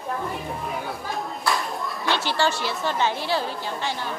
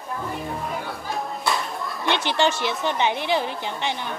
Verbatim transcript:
你知道写错带里头，你讲带呢？